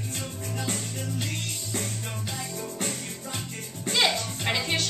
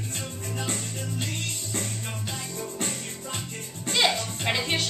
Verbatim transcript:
Good. Ready for your